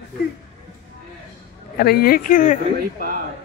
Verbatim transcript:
अरे ये क्या